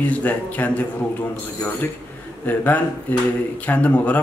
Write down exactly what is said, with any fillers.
Biz de kendi vurulduğumuzu gördük. Ben kendim olarak